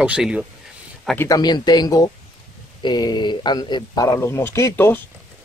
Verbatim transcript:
auxilio. Aquí también tengo eh, para los mosquitos,